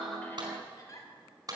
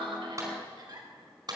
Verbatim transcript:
(no speech)